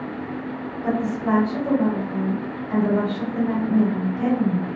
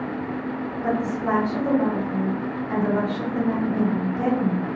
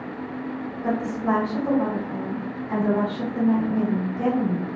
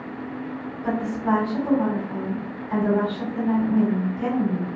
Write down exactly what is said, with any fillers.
But the splash of the waterfall and the rush of the night wind deadened